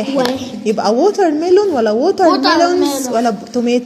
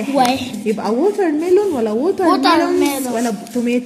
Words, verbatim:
واحد. يبقى ووتر ميلون ولا ووتر ميلونز ولا توميتو؟